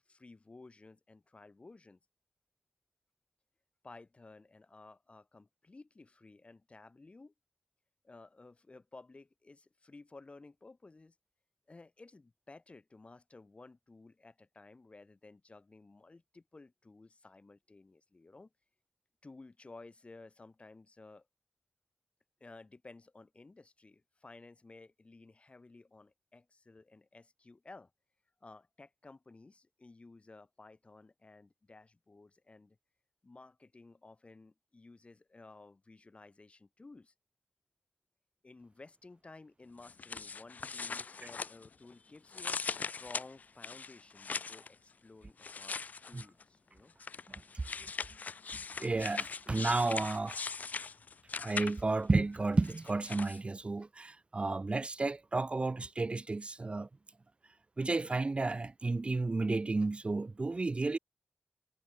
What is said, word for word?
free versions and trial versions. Python and R are completely free, and Tableau uh, uh, f- uh, public is free for learning purposes. Uh, it's better to master one tool at a time rather than juggling multiple tools simultaneously. You know, tool choice uh, sometimes uh, uh, depends on industry. Finance may lean heavily on Excel and S Q L. Uh, tech companies use uh, Python and dashboards, and marketing often uses uh, visualization tools. Investing time in mastering one tool, uh, uh, tool gives you a strong foundation before exploring advanced tools. You know. Yeah, now uh, I got it, got it, got some idea. So um, let's take, talk about statistics, uh, which I find uh, intimidating. So, do we really